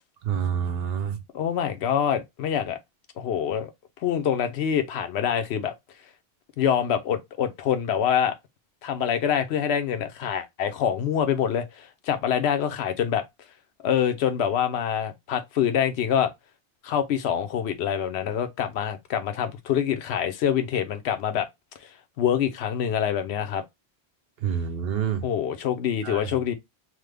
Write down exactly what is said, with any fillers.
อ๋อโอ้ my god ไม่อยากอะโอ้โหพูดตรงๆนะที่ผ่านมาได้คือแบบยอมแบบอดอดทนแบบว่าทำอะไรก็ได้เพื่อให้ได้เงินอะขายของมั่วไปหมดเลยจับอะไรได้ก็ขายจนแบบเออจนแบบว่ามาพักฟื้นได้จริงๆก็เข้าปีสองโควิดอะไรแบบนั้นแล้วก็กลับมากลับมาทำธุรกิจขายเสื้อวินเทจมันกลับมาแบบเวิร์กอีกครั้งหนึ่งอะไรแบบเนี้ยครับอืมโอ้โหโชคดีถือว่าโชคดี